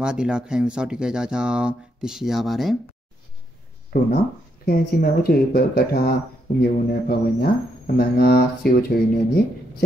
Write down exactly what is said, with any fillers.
ဘာတီလာခံယူစောင့်တည်ခဲ့ကြကြောင်းသိရှိရပါတယ်။ထို့နောက်ခရိုင်စီမံအုပ်ချုပ်ရေးဖွဲ့ဥက္ကဋ္ဌဦးမျိုးဦးနဲ့ဖွဲ့ဝင်များအမှန်ကစီအိုချိုရေးနယ်မြေ